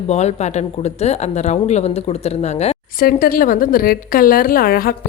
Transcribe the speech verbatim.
பால் pattern கொடுத்து அந்த ரவுண்டில் வந்து கொடுத்துருந்தாங்க. சென்டரில் வந்து அந்த ரெட் கலரில் அழகாக